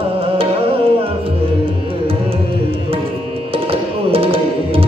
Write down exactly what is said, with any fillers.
(no speech)